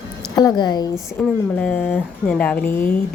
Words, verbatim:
hello guys, ഇന്ന് നമ്മൾ ഞാൻ രാവിലെ